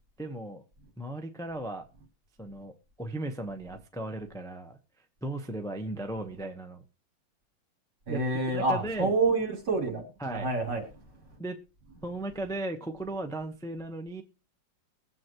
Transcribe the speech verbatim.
でも、周りからは、その、お姫様に扱われるから、どうすればいいんだろうみたいなの。やってるええー、あ、中で、そういうストーリーなの。はい。はいはい。で、その中で、心は男性なのに、